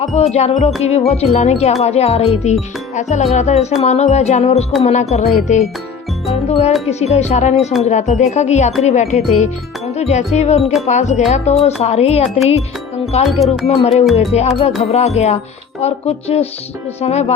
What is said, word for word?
अब जानवरों की भी बहुत चिल्लाने की आवाज़ें आ रही थी। ऐसा लग रहा था जैसे मानो वह जानवर उसको मना कर रहे थे, परंतु वह किसी का इशारा नहीं समझ रहा था। देखा कि यात्री बैठे थे, परंतु जैसे ही वह उनके पास गया तो सारे ही यात्री कंकाल के रूप में मरे हुए थे। अब वह घबरा गया और कुछ समय बाद